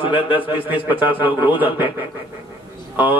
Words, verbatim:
सुबह दस बीस तीस पचास लोग रोज आते हैं और